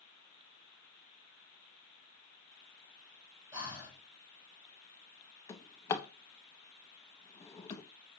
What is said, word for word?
(no speech)